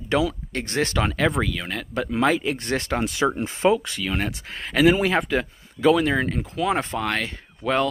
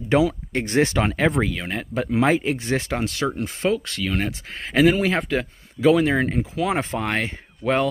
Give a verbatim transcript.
don't exist on every unit, but might exist on certain folks' units. And then we have to go in there and, and quantify, well,